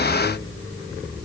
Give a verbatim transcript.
(no speech)